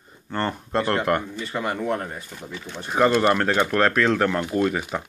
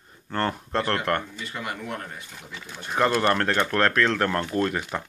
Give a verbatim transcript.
No, katsotaan. Miska mä nuolen edes tota vittu. Katsotaan mitenkä tulee Pilteman kuitista.